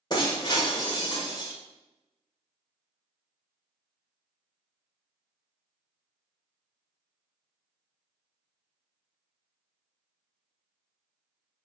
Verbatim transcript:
(no speech)